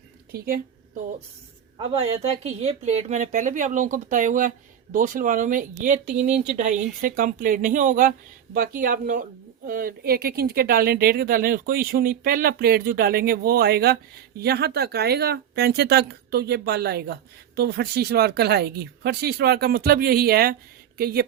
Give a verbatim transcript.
ठीक है। तो अब आ जाता है कि ये प्लेट मैंने पहले भी आप लोगों को बताया हुआ है, दो शलवारों में ये तीन इंच ढाई इंच से कम प्लेट नहीं होगा। बाकी आप नौ एक एक इंच के डालें, डेढ़ के डालें, उसको इशू नहीं। पहला प्लेट जो डालेंगे वो आएगा यहाँ तक आएगा, पैंचे तक, तो ये बल आएगा, तो फर्शी शलवार कहलाएगी। फर्शी शलवार का मतलब यही है कि ये